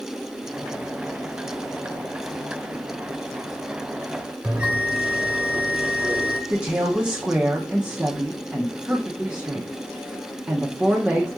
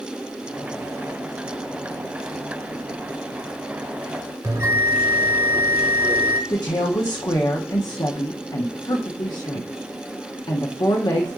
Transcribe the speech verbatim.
The tail was square and stubby and perfectly straight, and the four legs